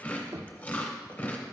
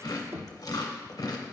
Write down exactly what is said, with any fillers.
(no speech)